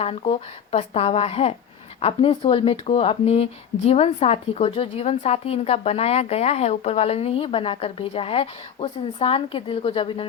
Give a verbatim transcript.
इंसान को पछतावा है। अपने सोलमेट को, अपने जीवन साथी को, जो जीवन साथी इनका बनाया गया है, ऊपर वाले ने ही बनाकर भेजा है, उस इंसान के दिल को जब इन्होंने